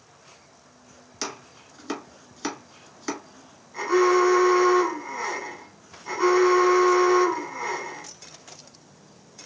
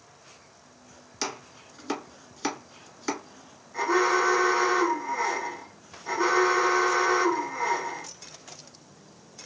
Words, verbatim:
(no speech)